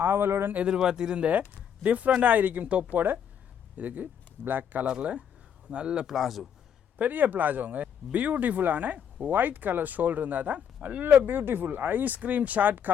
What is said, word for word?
ஆவலுடன் எதிர்பார்த்திருந்த டிஃப்ரெண்ட்டாக இருக்கும் தொப்போட. இதுக்கு பிளாக் கலரில் நல்ல பிளாசோ, பெரிய பிளாசோங்க. பியூட்டிஃபுல்லான ஒயிட் கலர் ஷோல்டர் இருந்தால் தான் நல்ல பியூட்டிஃபுல் ஐஸ்கிரீம் ஷார்ட்